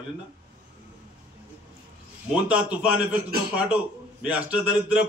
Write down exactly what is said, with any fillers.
మోంతా తుఫాన్ ఎఫెక్ట్ తో పాటు మీ అష్టదరిద్ర